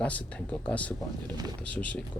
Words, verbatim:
가스탱크, 가스관 이런 데도 쓸 수 있고요.